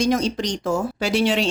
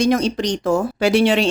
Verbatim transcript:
inyong iprito. Pwede nyo ring